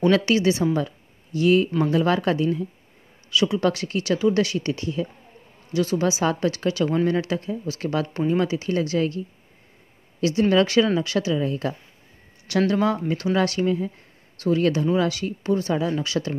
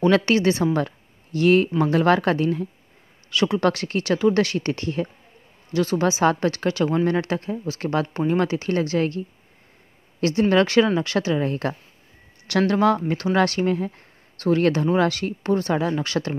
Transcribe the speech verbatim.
उनतीस दिसंबर ये मंगलवार का दिन है। शुक्ल पक्ष की चतुर्दशी तिथि है जो सुबह सात बजकर चौवन मिनट तक है। उसके बाद पूर्णिमा तिथि लग जाएगी। इस दिन मृगशिरा नक्षत्र रहेगा। चंद्रमा मिथुन राशि में है, सूर्य धनु राशि, पूर्वाषाढ़ा नक्षत्र में।